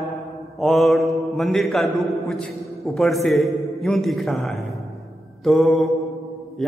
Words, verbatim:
और मंदिर का लुक कुछ ऊपर से यूं दिख रहा है। तो